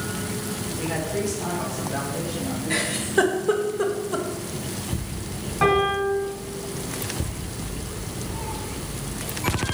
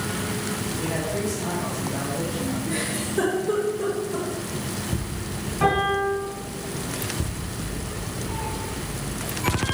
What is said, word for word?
We had three styles of foundation on this.